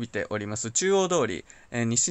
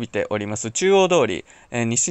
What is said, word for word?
見ております中央通り、えー、西